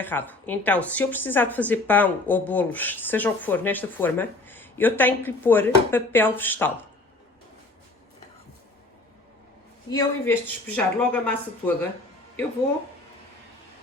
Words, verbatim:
errado. Então, se eu precisar de fazer pão ou bolos, seja o que for, nesta forma, eu tenho que lhe pôr papel vegetal. E eu, em vez de despejar logo a massa toda, eu vou